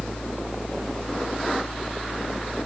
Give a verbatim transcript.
(no speech)